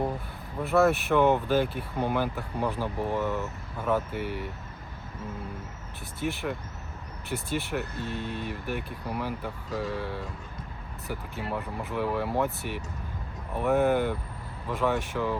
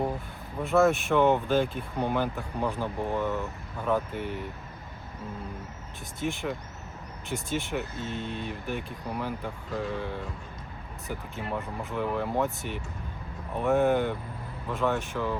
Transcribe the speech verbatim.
Вважаю, що в деяких моментах можна було грати частіше, частіше і в деяких моментах все-таки можливо емоції, але вважаю, що